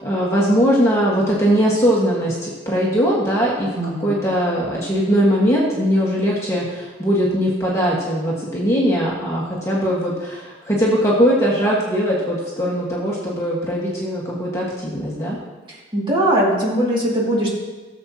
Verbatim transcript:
Э, возможно, вот эта неосознанность пройдет, да, и в Мгм. какой-то очередной момент мне уже легче будет не впадать в оцепенение, а хотя бы вот хотя бы какой-то шаг сделать вот в сторону того, чтобы проявить, э, какую-то активность, да? Да, тем более, если ты будешь